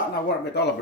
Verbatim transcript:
not what I'm talking about.